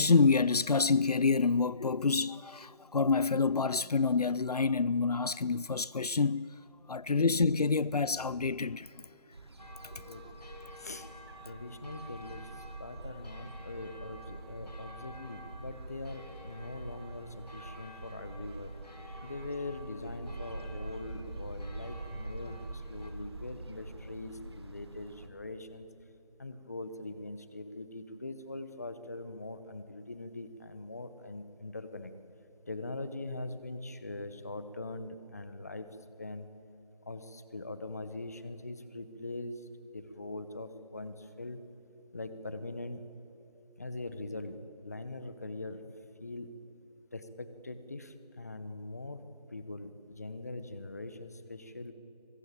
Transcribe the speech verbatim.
We are discussing career and work purpose. I've got my fellow participant on the other line, and I'm going to ask him the first question. Are traditional career paths outdated? Traditional careers paths are not uh, obs- uh, obsolete, but they are no longer sufficient for everyone. They were designed for old world like move slowly, where industries, latest generations, and goals remain stability. Today's world faster, more uncertainty, and more in- interconnect. Technology has been sh- shortened, and lifespan of skill automation is replaced the roles of once felt like permanent. As a result, linear career feel respectative and more people, younger generations, especially